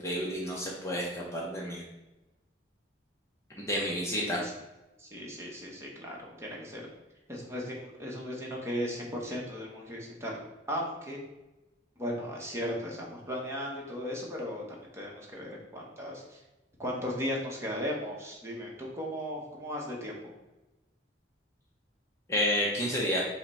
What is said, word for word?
increíble y no se puede escapar de mi, de mi visita. Sí, sí, sí, sí, claro, tiene que ser. Es un destino, es un destino que cien por ciento tenemos que visitar. Aunque, bueno, es cierto, estamos planeando y todo eso, pero también tenemos que ver cuántas, cuántos días nos quedaremos. Dime, ¿tú cómo, cómo vas de tiempo? Eh, quince días.